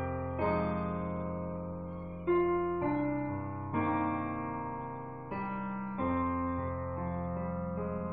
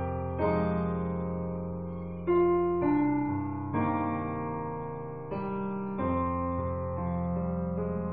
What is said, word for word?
(no speech)